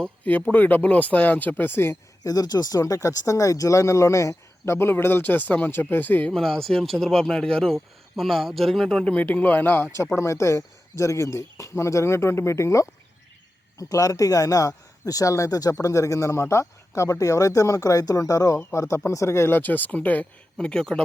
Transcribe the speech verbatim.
ఎప్పుడు ఈ డబ్బులు వస్తాయా అని చెప్పేసి ఎదురు చూస్తూ ఉంటే ఖచ్చితంగా ఈ జూలై నెలలోనే డబ్బులు విడుదల చేస్తామని చెప్పేసి మన సీఎం చంద్రబాబు నాయుడు గారు మొన్న జరిగినటువంటి మీటింగ్లో ఆయన చెప్పడం అయితే జరిగింది. మన జరిగినటువంటి మీటింగ్లో క్లారిటీగా ఆయన విషయాలను అయితే చెప్పడం జరిగిందనమాట. కాబట్టి ఎవరైతే మనకు రైతులు ఉంటారో వారు తప్పనిసరిగా ఇలా చేసుకుంటే మనకి ఒక